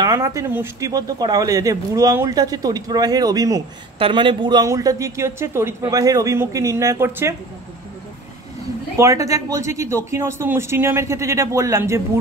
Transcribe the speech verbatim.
ডান হাতের মুষ্টিবদ্ধ করা হলে যে বুড়ো আঙুলটা হচ্ছে তড়িৎ প্রবাহের অভিমুখ, তার মানে বুড়ো আঙুলটা দিয়ে কি হচ্ছে তড়িৎ প্রবাহের অভিমুখকে নির্ণয় করছে। পরেরটা দেখ বলছে কি দক্ষিণ হস্ত মুষ্টি নিয়মের ক্ষেত্রে যেটা বললাম যে